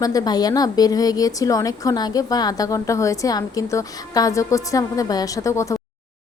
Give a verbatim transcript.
আপনাদের ভাইয়া না বের হয়ে গিয়েছিল অনেকক্ষণ আগে, প্রায় আধা ঘন্টা হয়েছে। আমি কিন্তু কাজও করছিলাম, আপনাদের ভাইয়ার সাথেও কথা